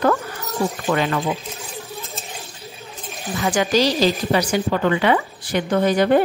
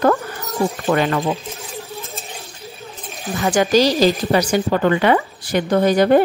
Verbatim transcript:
মতো কুক করে নেব। ভাজাতেই এইটি পার্সেন্ট পটলটা সেদ্ধ হয়ে যাবে।